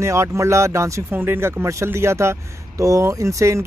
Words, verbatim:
ने आठ मरला डांसिंग फाउंटेन का कमर्शियल दिया था, तो इनसे